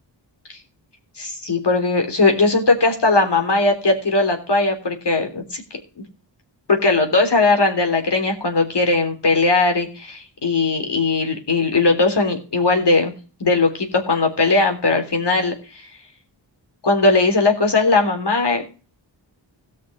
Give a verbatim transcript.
Sí, porque yo, yo siento que hasta la mamá ya, ya tiró la toalla porque, sí que, porque los dos se agarran de las greñas cuando quieren pelear y, y, y, y los dos son i- igual de, de loquitos cuando pelean, pero al final, cuando le dice las cosas la mamá,